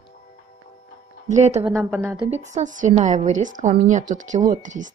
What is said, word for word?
Для этого нам понадобится свиная вырезка. У меня тут кило триста.